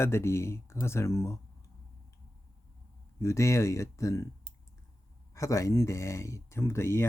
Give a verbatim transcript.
자들이 그것을 뭐 유대의 어떤 하도 아닌데 전부 다 이해